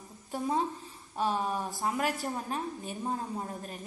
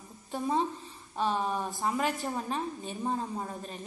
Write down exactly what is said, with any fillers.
ಉತ್ತಮ ಸಾಮ್ರಾಜ್ಯವನ್ನು ನಿರ್ಮಾಣ ಮಾಡೋದರಲ್ಲಿ